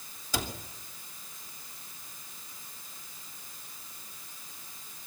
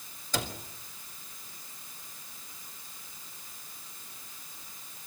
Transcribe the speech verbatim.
(no speech)